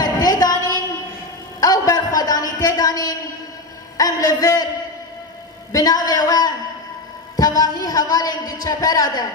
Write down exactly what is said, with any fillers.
تێدانین ئەو بەرخۆدانی تێدانین ئەم لەڤێر بناوێوە تەواهی هەوارێن دوچەپەرادە